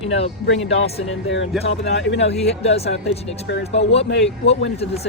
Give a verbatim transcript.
you know, bringing Dawson in there and yeah. top of the night, even though he does have pitching experience. But what made what went into the decision?